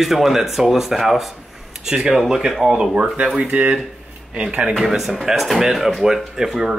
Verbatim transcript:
She's the one that sold us the house. She's gonna look at all the work that we did and kind of give us an estimate of what if we were